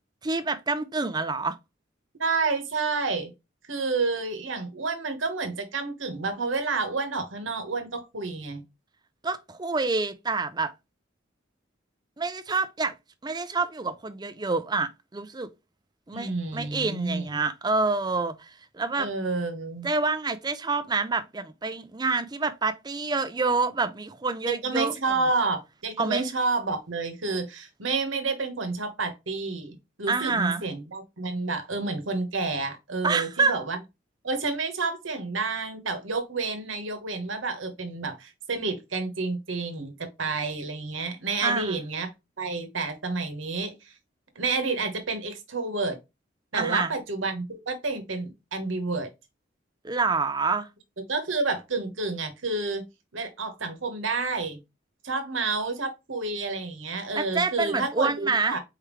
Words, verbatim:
ที่แบบก้ำกึ่งอะเหรอใช่ใช่คืออย่างอ้วนมันก็เหมือนจะก้ำกึ่งแบบเพราะเวลาอ้วนออกข้างนอกอ้วนก็คุยไงก็คุยแต่แบบไม่ได้ชอบอยากไม่ได้ชอบอยู่กับคนเยอะๆอ่ะรู้สึกอืไม่ไม่อินอย่างเงี้ยมเออแล้วแบเบออเจ๊ว่าไงเจ๊ชอบไหมแบบอย่างไปงานที่แบบปาร์ตี้เยอะๆแบบมีคนเยเจ๊ก็ไม่ชออะๆอย่างเงี้ยบเจ๊เอาไหมก็ไม่ชอบบอกเลยคือไม่ไม่ได้เป็นคนชอบปาร์ตี้รู้สึกอาหาร มันเสียงดังมันแบบเออเหมือนคนแก่อะเออที่แบบว่าเออฉันไม่ชอบเสียงดังแต่ยกเว้นนะยกเว้นว่าแบบเออเป็นแบบสนิทกันจริงๆจะไปอะไรเงี้ยในออ่าดีตเงี้ยไปแต่สมัยนี้ในอดีตอาจจะเป็น extrovert แต่ว่าอ่าฮะปัจจุบันคิดว่าตัวเองเป็น ambivert หรอก็คือแบบกึ่งกึ่งอ่ะคือเวลาออกสังคมได้ชอบเมาส์ชอบคุยอะไรอย่างเงี้ยเออแล้วเจ๊คือเป็นเหมือนถ้าคนอ้วนไหมรู้จัก